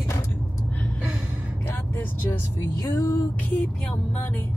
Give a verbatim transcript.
Got this just for you. Keep your money.